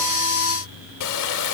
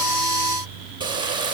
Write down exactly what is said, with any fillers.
(no speech)